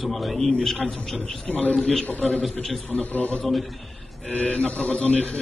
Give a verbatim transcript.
ale i mieszkańcom przede wszystkim, ale również poprawia bezpieczeństwo na prowadzonych, na prowadzonych